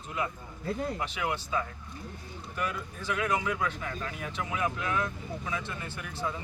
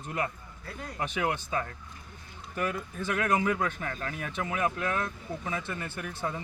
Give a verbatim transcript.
बाजूला अशी अवस्था आहे. तर हे सगळे गंभीर प्रश्न आहेत आणि याच्यामुळे आपल्या कोकणाचं नैसर्गिक साधन